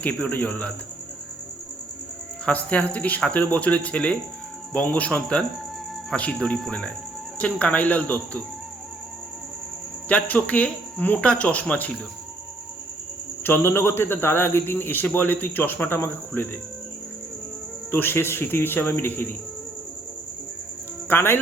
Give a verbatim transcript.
কেঁপে ওঠে জল্লাদ। হাসতে হাসতে একটি সতেরো বছরের ছেলে বঙ্গ সন্তান ফাঁসির দড়ি পড়ে নেয়। কানাইলাল দত্ত, যার চোখে মোটা চশমা ছিল। চন্দননগর থেকে তার দাদা আগের দিন এসে বলে, তুই চশমাটা আমাকে খুলে দে, তোর শেষ স্মৃতি হিসাবে আমি রেখে দিই। কানাইলাল